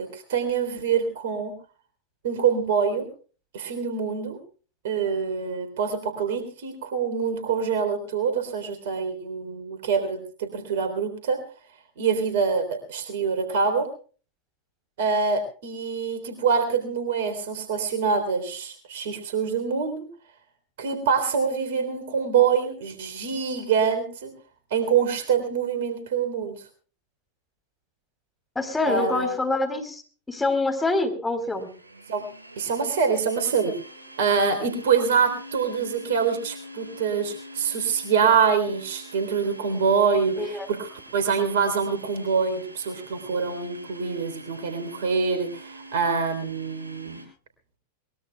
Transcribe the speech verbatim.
que tem a ver com um comboio, fim do mundo, uh, pós-apocalíptico, o mundo congela todo, ou seja, tem uma quebra de temperatura abrupta e a vida exterior acaba. Uh, e tipo a Arca de Noé são selecionadas X pessoas do mundo que passam a viver num comboio gigante em constante movimento pelo mundo. A sério? Uh, nunca ouvi falar disso? Isso é uma série ou um filme? Isso é uma série, isso é uma série. Uh, e depois há todas aquelas disputas sociais dentro do comboio, porque depois há a invasão do comboio de pessoas que não foram incluídas e que não querem morrer. Um,